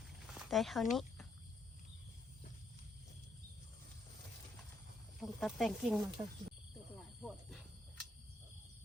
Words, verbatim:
ได้เท่านี้ต้องตัดแต่งกิ่งมันก็กินตัวหลายพวก